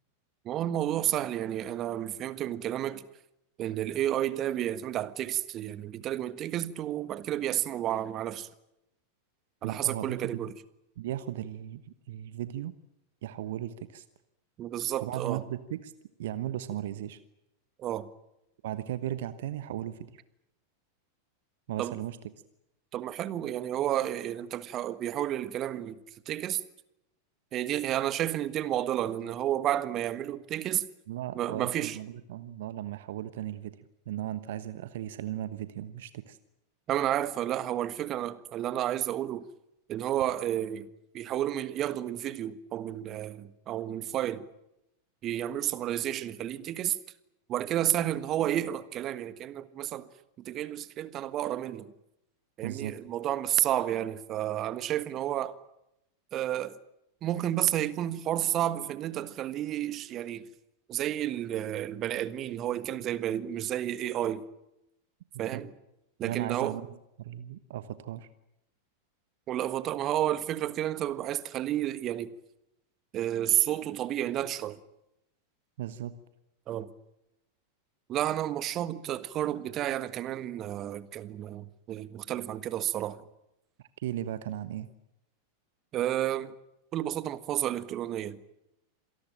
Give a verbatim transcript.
ما هو الموضوع سهل، يعني أنا فهمت من كلامك إن ال إيه آي ده بيعتمد على التكست، يعني بيترجم التكست وبعد كده بيقسمه مع مع نفسه على لا، حسب هو كل كاتيجوري. بياخد ال- الفيديو يحوله لتكست، بالظبط وبعد ما ياخد اه. التكست يعمل له سمرايزيشن، اه. وبعد كده بيرجع تاني يحوله فيديو، ما طب بسلموش تكست. طب ما حلو، يعني هو يعني انت بتحاول بيحول الكلام لتكست. هي دي هي انا شايف ان دي المعضله، لان هو بعد ما يعملوا التكست لا، ما هو ما لسه فيش. الموضوع كمان ده لما يحوله تاني الفيديو، لان هو انت عايز في الاخر يسلم لك فيديو مش تكست. انا عارف، لا هو الفكره اللي انا عايز اقوله ان هو آه، بيحولوا من ياخدوا من فيديو او من آه، او من فايل، يعملوا سمرايزيشن يخليه تكست، وبعد كده سهل ان هو يقرا الكلام، يعني كانك مثلا انت جاي له سكريبت انا بقرا منه. فاهمني بالظبط. الموضوع مش صعب يعني، فانا شايف ان هو آه، ممكن، بس هيكون الحوار صعب في ان انت تخليه ش- يعني زي ال- البني ادمين، ان هو يتكلم زي البني ادمين مش زي اي اي. فاهم. بالظبط. طب انا لكن عايز اضيف هو الافاتار. والافاتار، ما هو الفكره في كده انت بتبقى عايز تخليه يعني آه، صوته طبيعي ناتشرال. بالظبط. اه. لا انا مشروع التخرج بتاعي انا كمان آه، كان آه، مختلف عن كده الصراحه. احكي لي بقى كان عن ايه. آه، بكل بساطه محفظه الكترونيه.